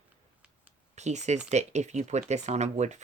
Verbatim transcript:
pieces that if you put this on a wood